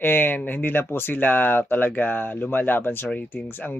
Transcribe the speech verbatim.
and hindi na po sila talaga lumalaban sa ratings. Ang